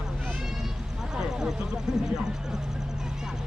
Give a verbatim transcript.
我这个不一样。